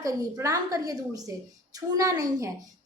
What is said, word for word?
करिए, प्रणाम करिए दूर से, छूना नहीं है।